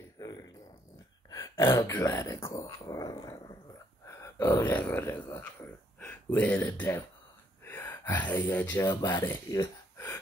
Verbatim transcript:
Radical. Oh, nigga, nigga. Where the devil? I got your body.